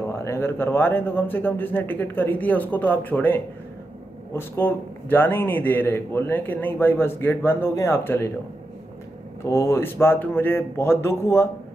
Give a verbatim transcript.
करवा रहे हैं। अगर करवा रहे हैं तो कम से कम जिसने टिकट खरीदी है उसको तो आप छोड़ें, उसको जाने ही नहीं दे रहे, बोल रहे हैं कि नहीं भाई बस गेट बंद हो गए आप चले जाओ। तो इस बात पे मुझे बहुत दुख हुआ